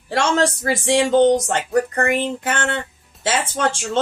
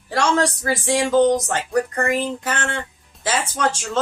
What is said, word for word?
It almost resembles like whipped cream, kind of. That's what you're